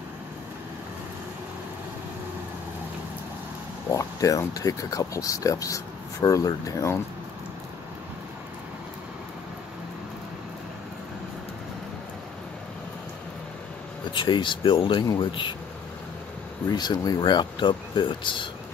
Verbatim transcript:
Walk down, take a couple steps further down. The Chase building, which recently wrapped up its